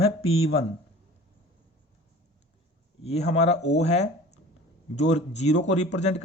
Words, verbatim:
है P one, ये हमारा O है जो जीरो को रिप्रेजेंट